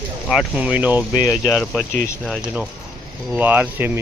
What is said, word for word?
આઠમો મહિનો બે હજાર પચીસના આજનો વાર છે।